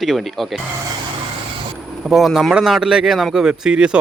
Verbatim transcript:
ഒറ്റയ്ക്ക് വേണ്ടി. ഓക്കെ, അപ്പോൾ നമ്മുടെ നാട്ടിലേക്ക് നമുക്ക് വെബ് സീരീസോ